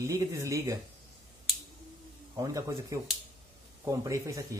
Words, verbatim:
Liga e desliga. A única coisa que eu comprei foi isso aqui.